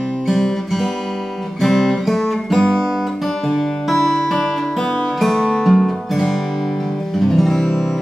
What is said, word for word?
(no speech)